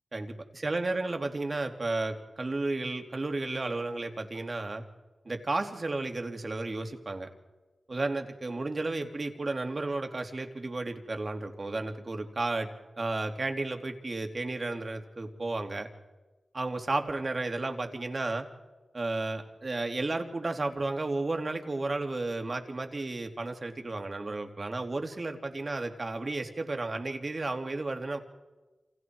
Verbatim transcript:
கண்டிப்பா. சில நேரங்கள்ல பார்த்தீங்கன்னா, இப்ப கல்லூரிகள் கல்லூரிகள்ல, அலுவலகங்களே பார்த்தீங்கன்னா, இந்த காசு செலவழிக்கிறதுக்கு சில பேர் யோசிப்பாங்க. உதாரணத்துக்கு முடிஞ்ச அளவு எப்படி கூட நண்பர்களோட காசுலயே துதிபாடிட்டு போயிரலான்னு இருக்கும். உதாரணத்துக்கு ஒரு கா அ கேன்டீன்ல போய் டீ தேநீர் அருந்துறதுக்கு போவாங்க. அவங்க சாப்பிடுற நேரம் இதெல்லாம் பார்த்தீங்கன்னா, அ அ எல்லாரும் கூட்டா சாப்பிடுவாங்க. ஒவ்வொரு நாளைக்கு ஒவ்வொரு ஆளு மாத்தி மாத்தி பணம் செலுத்திக்கிடுவாங்க நண்பர்களுக்குள்ள. ஆனா ஒரு சிலர் பார்த்தீங்கன்னா, அத க அப்படியே எஸ்கேப் ஆயிருவாங்க. அன்னைக்கு தேதியில அவங்க இது வருதுன்னா